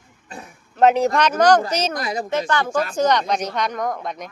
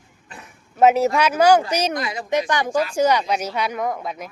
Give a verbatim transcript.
บัดนี้พานมองปีนไปปั๊มกกเสือกบัดนี้พานมองบัดนี้